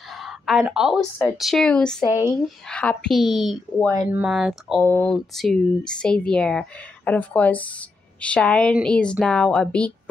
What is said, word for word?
And also to say happy one month old to Xavier. And of course, Shine is now a big